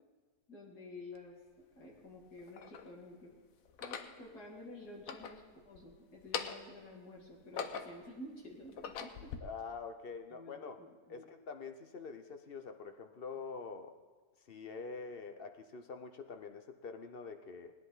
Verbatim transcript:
donde las, hay como que una chica, por ejemplo, preparando el lunch a mi esposo, entonces yo voy a hacer el almuerzo, pero hacen sándwiches. Ah, ok, no, bueno, es que también sí se le dice así, o sea, por ejemplo, sí, eh, aquí se usa mucho también ese término de que